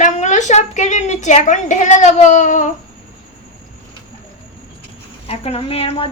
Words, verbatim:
বাদামগুলো সব কেটে নিচ্ছি, এখন ঢেলে দেবো। এখন আমি এর মধ্যে